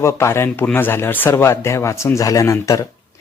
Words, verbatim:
सर्व पारायण पूर्ण झाल्यावर, सर्व अध्याय वाचून झाल्यानंतर